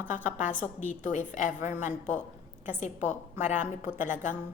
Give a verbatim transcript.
makakapasok dito if ever man po. Kasi po, marami po talagang